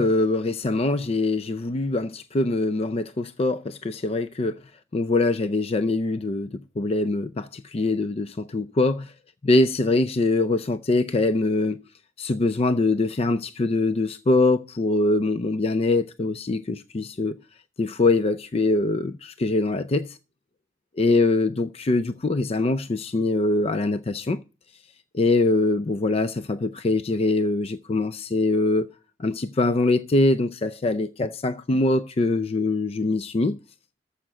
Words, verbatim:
Heu, récemment, j'ai j'ai voulu un petit peu me me remettre au sport parce que c'est vrai que, bon voilà, j'avais jamais eu de de problème, heu, particulier de de santé ou quoi. Mais c'est vrai que j'ai ressentais quand même, heu, ce besoin de de faire un petit peu de de sport pour, heu, mon mon bien-être et aussi que je puisse, heu, des fois évacuer, heu, tout ce que j'ai dans la tête. Et heu, donc heu, du coup récemment je me suis mis, heu, à la natation et heu, bon voilà, ça fait à peu près je dirais, heu, j'ai commencé, heu, un petit peu avant l'été, donc ça fait allez quatre cinq mois que je je m'y suis mis